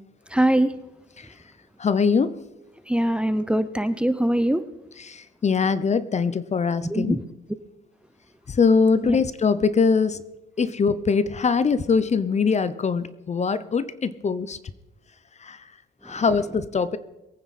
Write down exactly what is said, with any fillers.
Hi. How are you? Yeah, I'm good. Thank you. How are you? Yeah, good. Thank you for asking. So, Yeah. today's topic is if your pet had a social media account, what would it post? How is this topic?